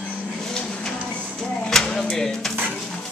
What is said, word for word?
Oke.